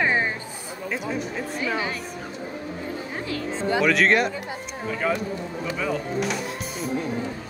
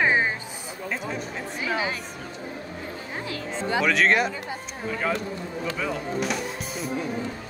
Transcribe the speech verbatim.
It, it smells. Nice. What did you get? I got the bill.